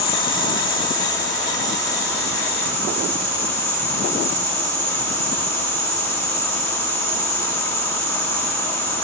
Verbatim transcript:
(no speech)